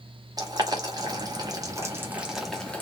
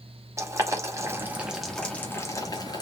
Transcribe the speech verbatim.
(no speech)